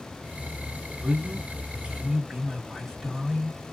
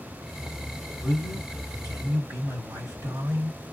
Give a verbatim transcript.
Will you? Can you be my wife, darling?